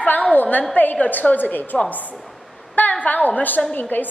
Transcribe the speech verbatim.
但凡我们被一个车子给撞死，但凡我们生病给死